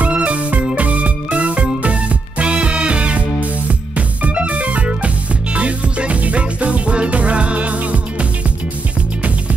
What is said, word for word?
(no speech)